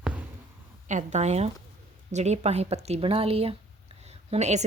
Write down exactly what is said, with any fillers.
ਇੱਦਾਂ ਆ ਜਿਹੜੀ ਆਪਾਂ ਇਹ ਪੱਤੀ ਬਣਾ ਲਈ ਆ। ਹੁਣ ਇਸ